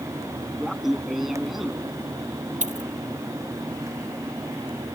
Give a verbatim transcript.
Welcome to the M M.